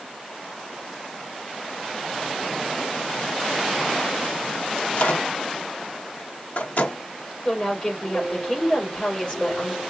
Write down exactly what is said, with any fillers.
So now give me up the kingdom, Peleus my uncle.